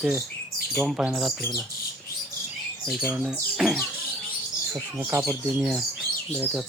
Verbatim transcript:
দম পায় না রাত্রিবেলা, এই কারণে সবসময় কাপড় দিয়ে নিয়ে বেরোতে